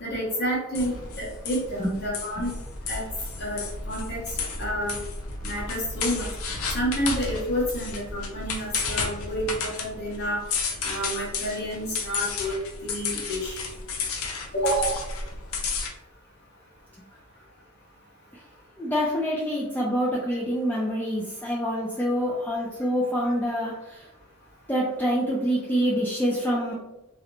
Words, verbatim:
That exactly it. uh, The context, uh, context uh, matters so much. Sometimes the efforts and the company are so more important than a uh, material star worthy dish. Definitely, it's about uh, creating memories. I've also also found uh, that trying to recreate dishes from